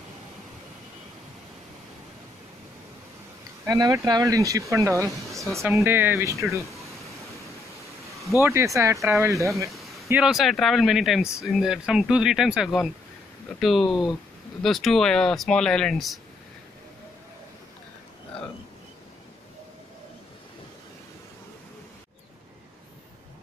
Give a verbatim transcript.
I never traveled in ship and all, so someday I wish to do. Boat, yes, I had traveled. Here also I traveled many times. In the some two three times I have gone to those two uh, small islands. Uh,